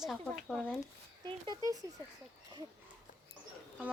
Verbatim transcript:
Support করবেন। তিনটাতেই six